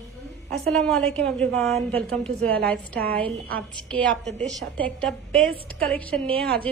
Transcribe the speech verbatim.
আসসালামু আলাইকুম everyone, welcome to Zoya lifestyle. আজকে আপনাদের সাথে একটা বেস্ট কালেকশন নিয়ে হাজির